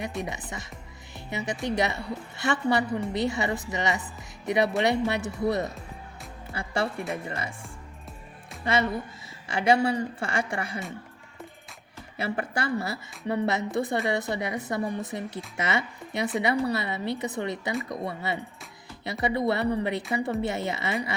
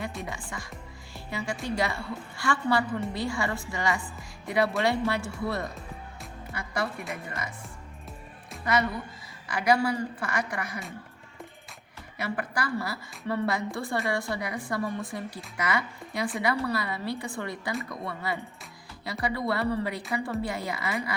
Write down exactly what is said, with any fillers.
tidak sah. Yang ketiga, hak marhum bi harus jelas, tidak boleh majhul atau tidak jelas. Lalu ada manfaat rahan. Yang pertama, membantu saudara-saudara sesama muslim kita yang sedang mengalami kesulitan keuangan. Yang kedua, memberikan pembiayaan